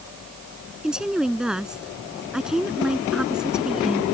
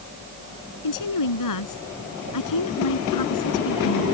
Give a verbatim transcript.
Continuing thus, I came at length opposite to the inn.